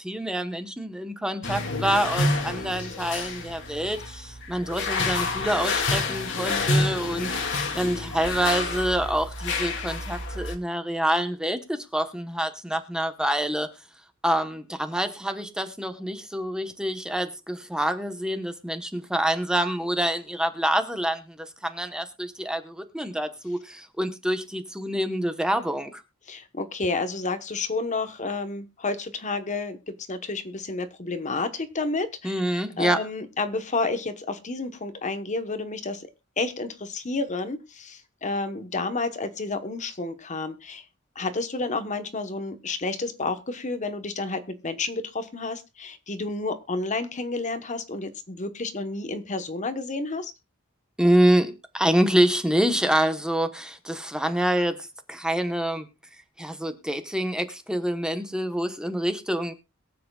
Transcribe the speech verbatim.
viel mehr Menschen in Kontakt war aus anderen Teilen der Welt, man dort dann seine Fühler ausstrecken konnte und dann teilweise auch diese Kontakte in der realen Welt getroffen hat nach 'ner Weile. Ähm, damals habe ich das noch nicht so richtig als Gefahr gesehen, dass Menschen vereinsamen oder in ihrer Blase landen. Das kam dann erst durch die Algorithmen dazu und durch die zunehmende Werbung. Okay, also sagst du schon noch, ähm, heutzutage gibt's natürlich 'n bisschen mehr Problematik damit. Mhm, ja. Ähm, aber bevor ich jetzt auf diesen Punkt eingehe, würde mich das echt interessieren, ähm, damals, als dieser Umschwung kam. Hattest du denn auch manchmal so 'n schlechtes Bauchgefühl, wenn du dich dann halt mit Menschen getroffen hast, die du nur online kennengelernt hast und jetzt wirklich noch nie in Persona gesehen hast? Hm, eigentlich nicht. Also, das waren ja jetzt keine, ja, so Dating-Experimente, wo es in Richtung